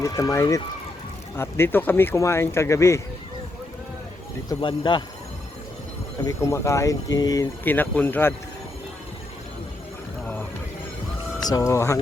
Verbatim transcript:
Mainit na mainit. At dito kami kumain kagabi. Dito banda. Kami kumakain kin, kina Conrad. Uh, so hang